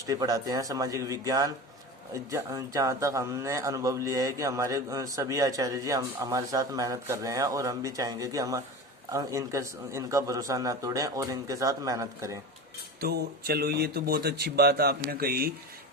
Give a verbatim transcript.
पढ़ाते हैं सामाजिक विज्ञान। जहाँ तक हमने अनुभव लिया है कि हमारे सभी आचार्य जी हम हमारे साथ मेहनत कर रहे हैं और हम भी चाहेंगे कि हम इनके इनका भरोसा ना तोड़ें और इनके साथ मेहनत करें। तो चलो ये तो बहुत अच्छी बात आपने कही